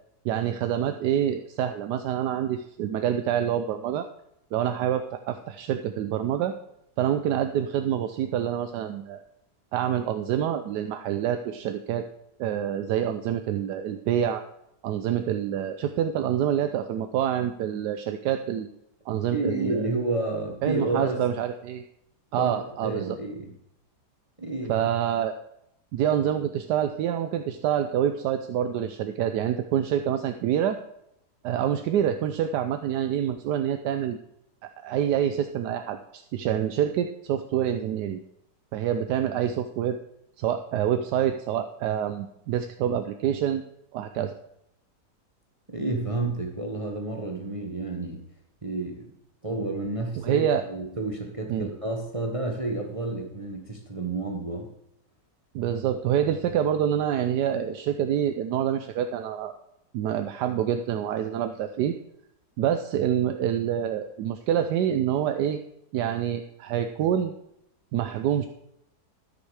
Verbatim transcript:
يعني خدمات ايه سهله. مثلا انا عندي في المجال بتاعي اللي هو البرمجه، لو انا حابب افتح افتح شركه في البرمجه، فانا ممكن اقدم خدمه بسيطه، اللي انا مثلا اعمل انظمه للمحلات والشركات، آه، زي انظمه ال- البيع، انظمه ال- شفت انت الانظمه اللي هي تبقى في المطاعم، في الشركات، ال- انظمه اي اي اللي ال- هو بي او المحاسبه، مش اس. عارف ايه. اه اه، ايه بالظبط. اي اي فدي انظمه ممكن تشتغل فيها، ممكن تشتغل كويب سايتس برضو للشركات. يعني انت تكون شركه مثلا كبيره، آه، او مش كبيره، يكون شركه عامه يعني دي مسؤوله ان هي تعمل اي اي سيستم لاي حد. يعني شركه سوفت وير انجينيرنج، فهي بتعمل اي سوفت وير، سواء آه، ويب سايت، سواء ديسكتوب ابلكيشن، وهكذا. اي فهمتك، والله هذا مرة جميل يعني. تطور من نفسك وهي وتسوي شركتك مم. الخاصة، لا شيء افضل لك من انك تشتغل موظف. بالظبط، وهي دي الفكره برضو، ان انا يعني هي الشركه دي، النوع ده من الشركات انا م- بحبه جدا وعايز ان انا ابدا فيه. بس الم- ال- المشكله فيه ان هو ايه، يعني هيكون محجوم